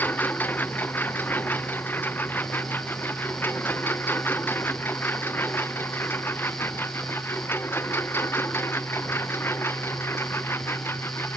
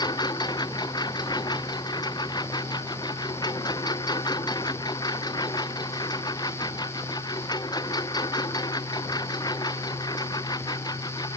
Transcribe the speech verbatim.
(no speech)